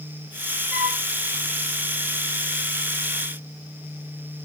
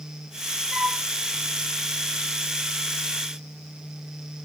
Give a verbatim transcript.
(no speech)